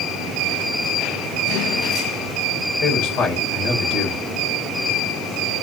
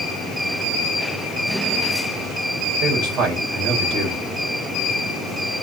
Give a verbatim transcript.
They lose fight. I know they do.